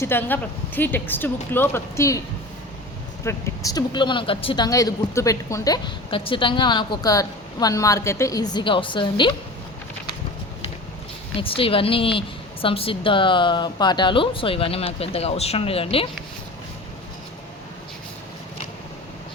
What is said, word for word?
ఖచ్చితంగా ప్రతి టెక్స్ట్ బుక్లో ప్రతి టెక్స్ట్ బుక్లో మనం ఖచ్చితంగా ఇది గుర్తుపెట్టుకుంటే ఖచ్చితంగా మనకు ఒక వన్ మార్క్ అయితే ఈజీగా వస్తుందండి. నెక్స్ట్ ఇవన్నీ సంసిద్ధ పాఠాలు, సో ఇవన్నీ మనకు పెద్దగా అవసరం లేదండి.